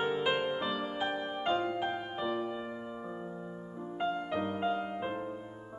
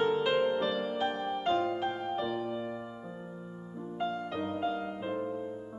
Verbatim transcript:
(no speech)